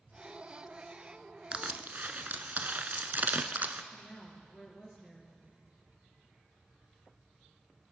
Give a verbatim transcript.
Yeah, where was there?